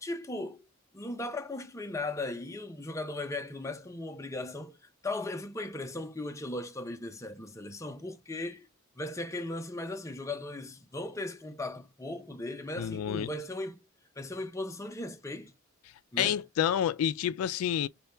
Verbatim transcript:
Tipo, não dá pra construir nada aí, o jogador vai ver aquilo mais como uma obrigação. Talvez, eu fui com a impressão que o Ancelotti talvez dê certo na seleção, porque vai ser aquele lance mais assim, os jogadores vão ter esse contato pouco dele, mas assim, vai ser, uma, vai ser uma imposição de respeito. Né? É, então, e tipo assim,